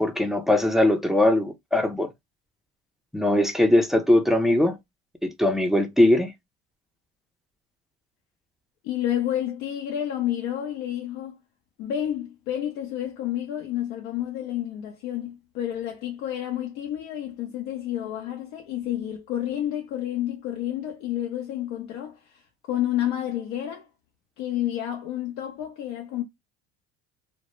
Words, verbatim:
¿Por qué no pasas al otro árbol? ¿No ves que allá está tu otro amigo? ¿Y tu amigo el tigre? Y luego el tigre lo miró y le dijo, ven, ven y te subes conmigo y nos salvamos de la inundación. Pero el gatico era muy tímido y entonces decidió bajarse y seguir corriendo y corriendo y corriendo, y luego se encontró con una madriguera que vivía un topo que era con